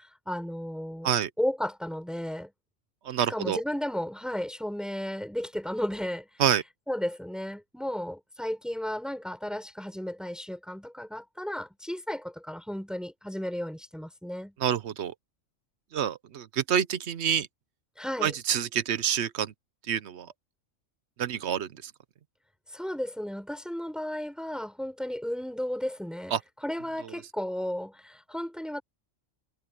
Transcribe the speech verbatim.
あの、はい。多かったので、あ、なしかも自るほど。分でも、はい、証明できてたので、はい。そうですね、もう最近はなんか新しく始めたい習慣とかがあったら、小さいことからほんとに始めるようにしてますね。なるほど。じゃあ、なんか具体的にはい。毎日続けてる習慣っていうのは何があるんですかね？そうですね、私の場合はほんとに運動ですね。あ、これ運は結動ですか。構ほんとにわ